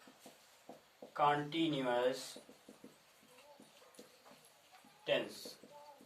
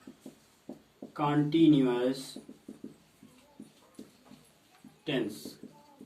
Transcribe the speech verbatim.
continuous tense.